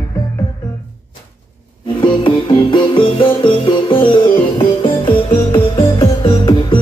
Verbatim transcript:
(no speech)